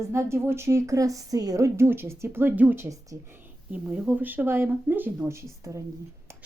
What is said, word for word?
знак дівочої краси, родючості, плодючості. І ми його вишиваємо на жіночій стороні.